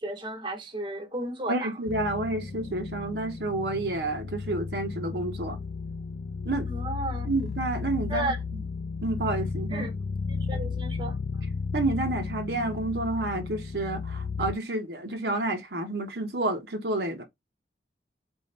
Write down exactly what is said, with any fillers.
学生还是工作？我也是的，我也是学生，但是我也就是有兼职的工作。那那你在那你在嗯，不好意思，你先先说，你先说。那你在奶茶店工作的话，就是呃，就是就是摇奶茶什么制作制作类的。